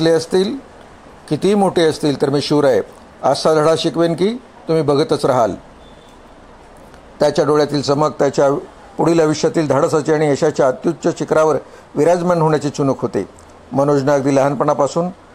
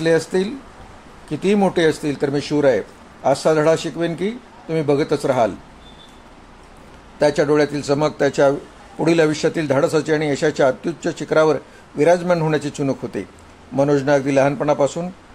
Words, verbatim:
असतील किती मोठे असतील तर मी शूर आहे असा धडा शिकवेन की तुम्ही बघतच राहाल। त्याच्या डोळ्यातील चमक त्याच्या पुढील आयुष्यातील धाडसाची आणि यशाच्या अत्युच्च शिखरावर विराजमान होण्याची चुणूक होते। मनोजने अगदी लहानपणापासून